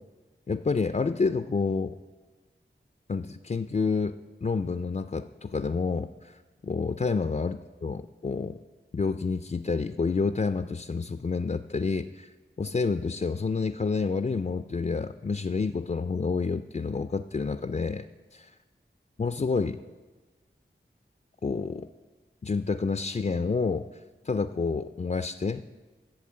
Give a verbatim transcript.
やっぱりある程度こう、なんて研究論文の中とかでも、こう大麻がある程度こう病気に効いたり、こう医療大麻としての側面だったり、こう成分としてはそんなに体に悪いものっていうよりは、むしろいいことの方が多いよっていうのが分かっている中で、ものすごいこう潤沢な資源をただこう燃やして、